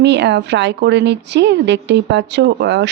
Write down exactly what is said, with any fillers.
আমি ফ্রাই করে নিচ্ছি, দেখতেই পাচ্ছ